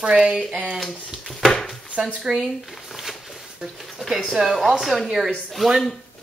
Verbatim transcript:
spray and sunscreen. Okay, so also in here is one